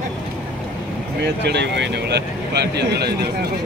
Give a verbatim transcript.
મેં ચડાવી હોય ને ઓલા પાર્ટીએ ચડાવી દઉં